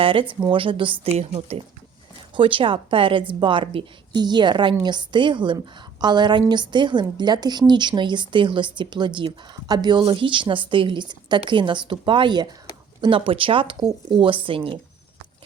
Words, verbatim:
перець може достигнути. Хоча перець Барбі і є ранньостиглим, але ранньостиглим для технічної стиглості плодів, а біологічна стиглість таки наступає на початку осені.